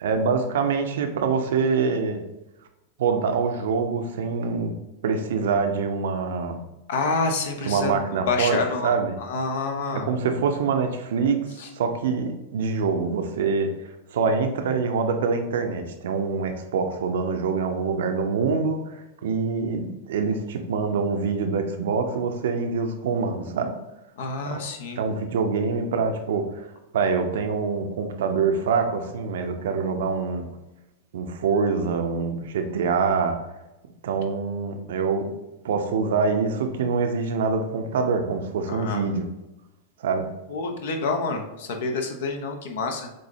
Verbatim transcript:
É basicamente para você rodar o jogo sem precisar de uma, Ah, sem uma precisar máquina baixar forte, no. sabe? É como Ah, se fosse uma Netflix, só que de jogo. Você só entra e roda pela internet. Tem um Xbox rodando o jogo em algum lugar do mundo e eles te mandam um vídeo do Xbox e você envia os comandos, sabe? ah, É sim. um videogame para, tipo, pai, eu tenho um computador fraco assim, mas eu quero jogar um, um Forza, um G T A, então eu posso usar isso que não exige nada do computador, como se fosse um Ah, vídeo, sabe? pô, que legal, mano. Sabia dessa daí não, que massa.